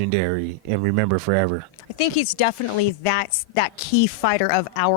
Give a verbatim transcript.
legendary and remember forever. I think he's definitely that, that key fighter of our